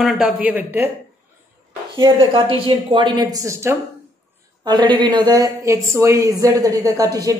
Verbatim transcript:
component of A vector. Here the Cartesian coordinate system. Already we know the x, y, z, that is the Cartesian